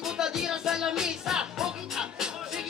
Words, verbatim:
Puta dira sei la misa, pochita,